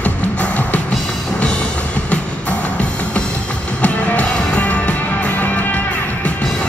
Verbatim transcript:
(no speech)